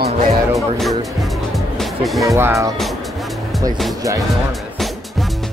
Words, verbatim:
long way out over here. Took me a while. This place is ginormous.